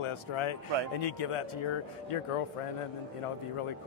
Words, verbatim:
list, right? Right. And you give that to your, your girlfriend, and, you know, it'd be really cool.